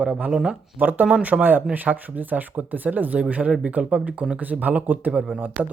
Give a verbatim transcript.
করা ভালো না। বর্তমান সময়ে আপনি শাকসবজি চাষ করতে চাইলে জৈব সারের বিকল্প আপনি কোনো কিছু ভালো করতে পারবেন, অর্থাৎ